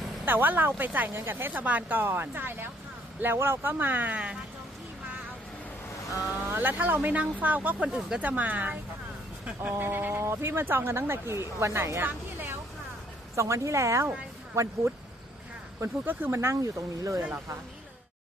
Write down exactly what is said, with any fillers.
แต่ว่าเราไปจ่ายเงินกับเทศบาลก่อนจ่ายแล้วค่ะแล้วเราก็มาจองที่มาเอาอ๋อแล้วถ้าเราไม่นั่งเฝ้าก็คนอื่นก็จะมาใช่ค่ะอ๋อพี่มาจองกันตั้งแต่กี่วันไหนอะสองวันที่แล้วค่ะสองวันที่แล้ววันพุธวันพุธก็คือมานั่งอยู่ตรงนี้เลยเหรอคะ